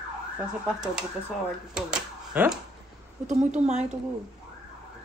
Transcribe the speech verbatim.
Faça pastel pro pessoal aqui comer. Hã? Eu tô muito má, eu tô...